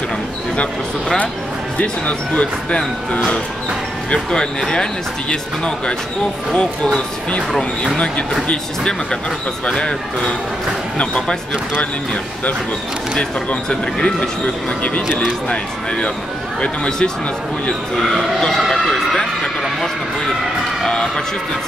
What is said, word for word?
И завтра с утра здесь у нас будет стенд виртуальной реальности. Есть много очков, Oculus, Fibrum и многие другие системы, которые позволяют ну, попасть в виртуальный мир. Даже вот здесь в торговом центре Greenwich вы их многие видели и знаете, наверное. Поэтому здесь у нас будет тоже такой стенд, в котором можно будет почувствовать